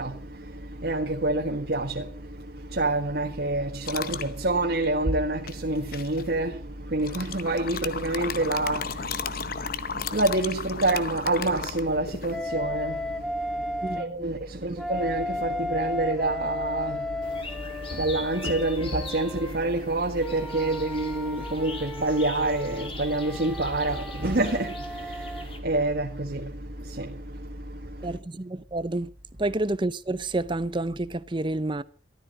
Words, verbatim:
è anche quella che mi piace. Cioè non è che ci sono altre persone, le onde non è che sono infinite, quindi quando vai lì praticamente la, la devi sfruttare al massimo la situazione e soprattutto neanche farti prendere da, dall'ansia e dall'impazienza di fare le cose, perché devi comunque sbagliare, sbagliando si impara ed è così, sì. Certo, sono d'accordo. Poi credo che il surf sia tanto anche capire il mare.